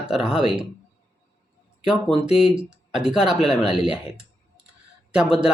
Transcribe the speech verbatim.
राहावे किंवा कोणते अधिकार आपल्याला मिळालेले आहेत त्याबद्दल